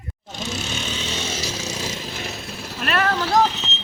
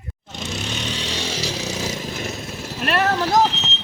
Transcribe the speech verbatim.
Ano, mag-off!